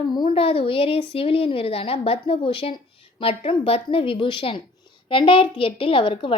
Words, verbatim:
மூன்றாவது உயரிய சிவிலியன் விருதான பத்மபூஷன் மற்றும் பத்ம விபூஷன் ரெண்டாயிரத்தி எட்டில் அவருக்கு